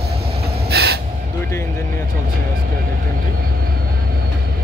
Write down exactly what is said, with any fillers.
দুইটি ইঞ্জিন নিয়ে চলছে আজকে টি টোয়েন্টি।